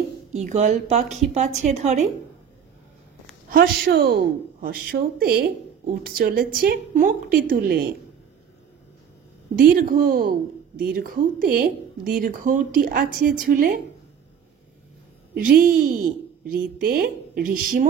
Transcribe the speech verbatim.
Eagle পাখি পাছে ধরে। হর্ষৌ, হর্ষৌতে উট চলেছে মুখটি তুলে। দীর্ঘৌ, দীর্ঘৌতে দীর্ঘৌটি আছে ঝুলে। ঋ, ঋতে ঋষিমণি